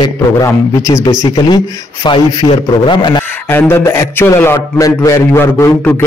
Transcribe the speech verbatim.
program, which is basically five year program, and and then the actual allotment where you are going to get